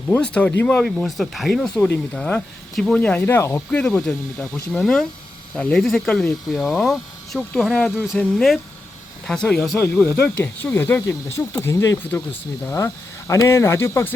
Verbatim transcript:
몬스터 리모아비 몬스터 다이노 소울입니다. 기본이 아니라 업그레이드 버전입니다. 보시면은 자, 레드 색깔로 되어 있고요. 쇽도 하나, 둘, 셋, 넷, 다섯, 여섯, 일곱, 여덟 개, 쇽 여덟 개입니다. 쇽도 굉장히 부드럽고 좋습니다. 안에는 라디오 박스